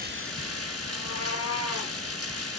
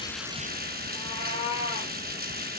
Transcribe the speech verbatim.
(no speech)